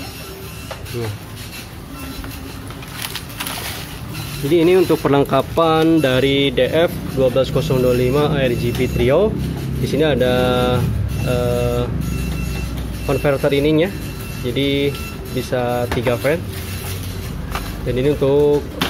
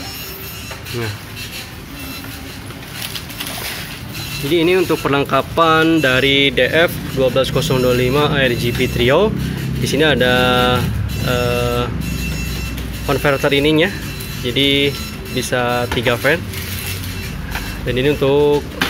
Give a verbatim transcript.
Nah. Jadi ini untuk perlengkapan dari D F satu dua nol dua lima R G B Trio. Di sini ada uh, konverter ininya, jadi bisa tiga fan. Dan ini untuk